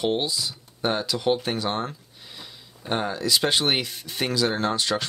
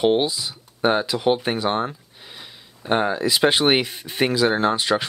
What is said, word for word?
holes uh, to hold things on, uh, especially th things that are non-structural.